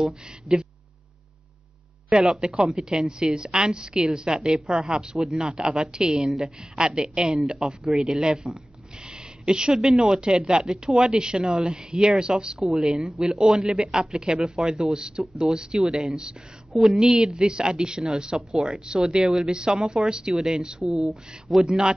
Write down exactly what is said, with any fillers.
develop the competencies and skills that they perhaps would not have attained at the end of grade eleven. It should be noted that the two additional years of schooling will only be applicable for those, stu those students who need this additional support. So there will be some of our students who would not